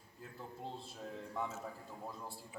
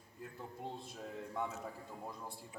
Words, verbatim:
Je to plus, že máme takéto možnosti.